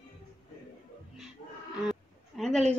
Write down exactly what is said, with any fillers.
Ada